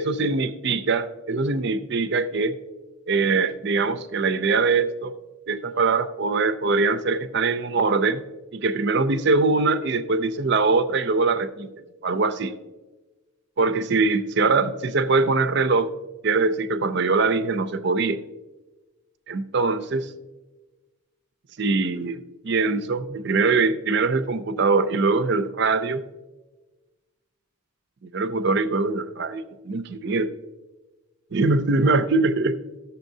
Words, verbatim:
Eso significa, eso significa que, eh, digamos que la idea de esto, de estas palabras poder, podrían ser que están en un orden y que primero dices una y después dices la otra y luego la repites, o algo así. Porque si, si ahora sí se puede poner reloj, quiere decir que cuando yo la dije no se podía. Entonces, si pienso, que primero, primero es el computador y luego es el radio, primero el computador y luego es el radio, ¿qué tienen que ver? Y no tiene nada que ver.